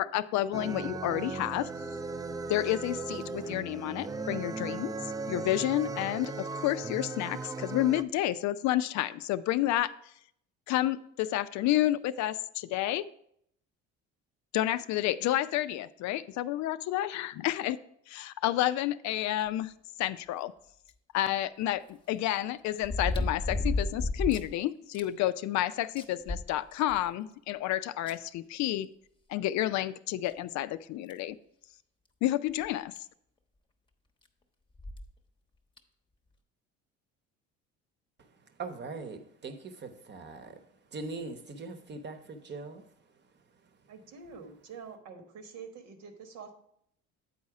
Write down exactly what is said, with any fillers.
up-leveling what you already have. There is a seat with your name on it. Bring your dreams, your vision, and of course your snacks, because we're midday, so it's lunchtime. So bring that. Come this afternoon with us today. Don't ask me the date. July thirtieth, right? Is that where we are today? eleven a m Central. Uh, and that, again, is inside the My Sexy Business community. So you would go to my sexy business dot com in order to R S V P and get your link to get inside the community. We hope you join us. All right. Thank you for that. Denise, did you have feedback for Jill? I do. Jill, I appreciate that you did this all